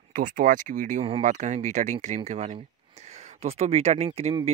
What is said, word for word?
दोस्तों आज की वीडियो में हम बात करें बीटाडीन क्रीम के बारे में। दोस्तों बीटाडीन क्रीम